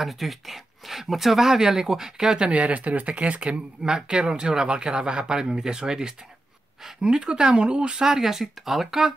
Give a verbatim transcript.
nyt yhteen. Mutta se on vähän vielä niinku käytännön järjestelyistä kesken. Mä kerron seuraavalla kerralla vähän paremmin, miten se on edistynyt. Nyt kun tää mun uusi sarja sitten alkaa,